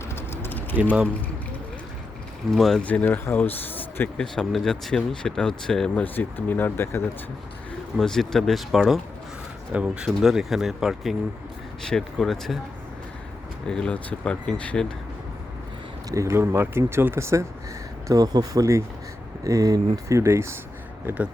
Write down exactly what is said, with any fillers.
ইমাম মুয়াজ্জিনের হাউস থেকে সামনে যাচ্ছি আমি। সেটা হচ্ছে মসজিদ মিনার দেখা যাচ্ছে। মসজিদটা বেশ বড় এবং সুন্দর। এখানে পার্কিং শেড করেছে, এগুলো হচ্ছে পার্কিং শেড, এগুলোর মার্কিং চলতেছে। তো হোপফুলি ইন ফিউ ডেজ এটা